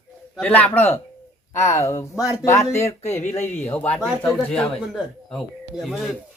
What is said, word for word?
એટલે આપણે આ બાર તેર કે એવી લઈ લઈએ. હવે બાર તેર ચૌદ છે આવે. હવ